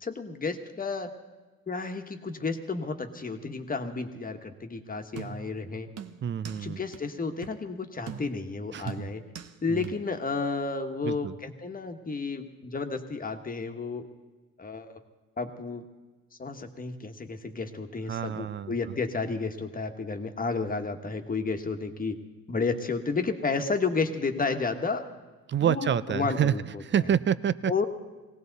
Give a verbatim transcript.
अच्छा तो गेस्ट का क्या है कि कुछ गेस्ट तो बहुत अच्छे होते हैं जिनका हम भी इंतज़ार करते हैं कि काश ये आए रहें। हुँ, हुँ, कुछ हुँ। गेस्ट ऐसे होते हैं ना कि वो चाहते नहीं है वो आ जाएँ। हुँ, लेकिन अ, वो बिल्कुल। कहते हैं ना कि ज़बरदस्ती आते हैं वो अ, आप वो समझ सकते हैं कि कैसे-कैसे गेस्ट होते हैं हाँ, सब। हाँ, हाँ, कोई हाँ। अत्याचारी गेस्ट होता है आपके घर में आग लगा जाता है, कोई गेस्ट होते हैं कि बड़े अच्छे होते हैं। देखिए पैसा जो गेस्ट देता है ज़्यादा वो वो अच्छा होता भगवान का है। रूप होता है। और